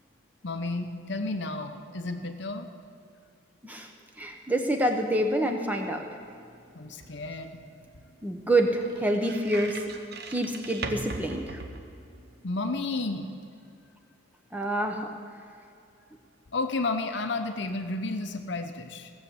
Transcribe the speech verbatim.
Mummy, tell me now, is it bitter? Just sit at the table and find out. I'm scared. Good, healthy fears keeps kid disciplined. Mummy! Ah, Okay, Mummy, I'm at the table. Reveal the surprise dish.